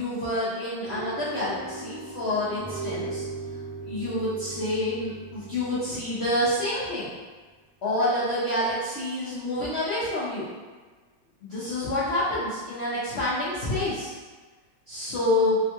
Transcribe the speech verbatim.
you were in another galaxy, for instance, you would say you would see the same thing. All other galaxies moving away from you. This is what happens in an expanding space. So